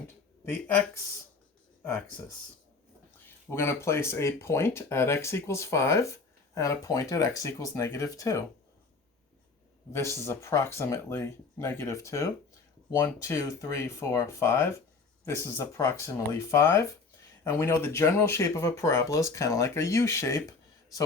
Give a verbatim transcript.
the x-axis. We're going to place a point at x equals five and a point at x equals negative two. This is approximately negative two. one, two, three, four, five. This is approximately five. And we know the general shape of a parabola is kind of like a U shape.